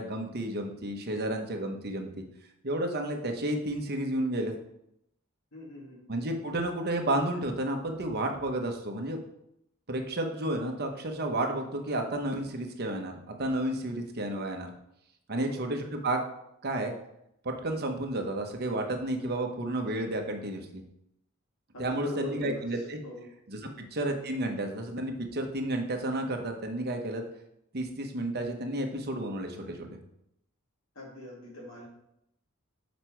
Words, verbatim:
गमती-जमती, शेजाऱ्यांच्या गमती-जमती. एवढं चांगलं आहे त्याचेही तीन सीरीज येऊन गेलेत. हं, हं, हं. म्हणजे कुठे ना कुठे हे बांधून ठेवतं आणि आपण ती वाट बघत असतो. म्हणजे प्रेक्षक जो आहे ना, तो अक्षरशः वाट बघतो, की आता नवीन सीरीज केव्हा येणार? आता नवीन सीरीज केव्हा येणार? आणि हे छोटे-छोटे भाग काय आहे, पटकन संपून जातात. असं काही वाटत नाही, की बाबा पूर्ण वेळ द्या कंटिन्यूअसली. अगदी त्यामुळेच त्यांनी काय बरोबर. केलं ते, हो. जसं पिक्चर आहे तीन घंट्याचा, तसं त्यांनी पिक्चर तीन घंट्याचा न करता त्यांनी काय केलं, तीस तीस मिनिटाचे त्यांनी एपिसोड बनवले छोटे-छोटे. अगदी, अगदी. ते मालिका